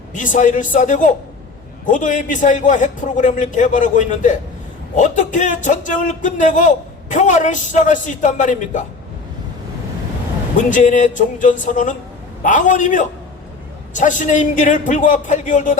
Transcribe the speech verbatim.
미사일을 쏴대고 고도의 미사일과 핵 프로그램을 개발하고 있는데 어떻게 전쟁을 끝내고 평화를 시작할 수 있단 말입니까? 문재인의 종전선언은 망언이며 자신의 임기를 불과 팔 개월도